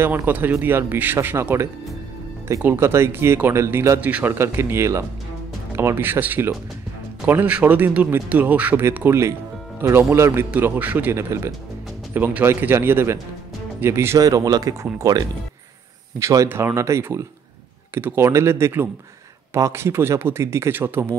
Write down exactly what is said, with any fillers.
আমার কথা যদি আর বিশ্বাস না করে, তাই কলকাতায় গিয়ে কর্নেল নীলাদ্রি সরকারকে নিয়ে এলাম। আমার বিশ্বাস ছিল কর্নেল শরদিন্দুর মৃত্যু রহস্য ভেদ করলেই রমলার মৃত্যু রহস্য জেনে ফেলবেন এবং জয়কে জানিয়ে দেবেন যে বিজয় রমলাকে খুন করেনি। জয়ের ধারণাটাই ভুল, কিন্তু কর্নেলের দেখলুম পাখি প্রজাপতির দিকে যত